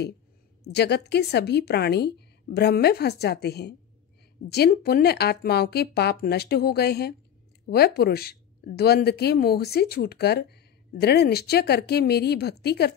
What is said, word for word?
जगत के सभी प्राणी भ्रम में फंस जाते हैं। जिन पुण्य आत्माओं के पाप नष्ट हो गए हैं वह पुरुष द्वंद्व के मोह से छूटकर दृढ़ निश्चय करके मेरी भक्ति करते